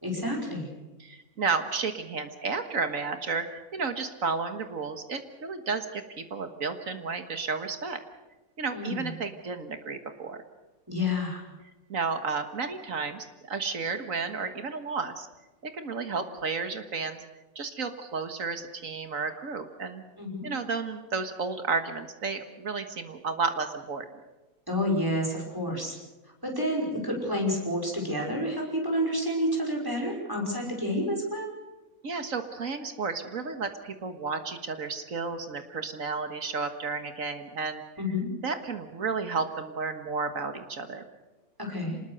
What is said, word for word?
Now, shaking hands after a match or, you know, just following the rules, it really does give people a built in way to show respect, you know, even if Mhm. they didn't agree before. Now, uh, many times a shared win or even a loss, it can really help players or fans just feel closer as a team or a group. And, you Mhm. know, then those old arguments, they really seem a lot less important. Yeah, so playing sports really lets people watch each other's skills and their personalities show up during a game. And that can really help them learn more about each other. Okay.